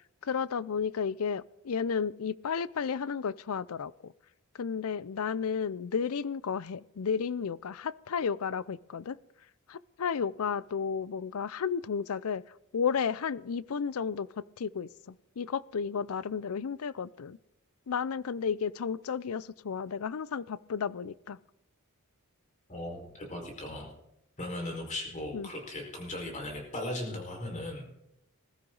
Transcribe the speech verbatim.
그러다 보니까 이게 얘는 이 빨리빨리 하는 걸 좋아하더라고. 근데 나는 느린 거 해. 느린 요가, 하타 요가라고 있거든. 하타 요가도 뭔가 한 동작을 오래 한 이 분 정도 버티고 있어. 이것도 이거 나름대로 힘들거든. 나는 근데 이게 정적이어서 좋아. 내가 항상 바쁘다 보니까. 어, 대박이다. 그러면은 혹시 뭐 응. 그렇게 동작이 만약에 빨라진다고 하면은